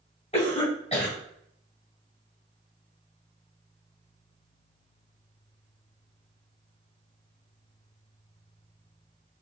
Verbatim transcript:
(no speech)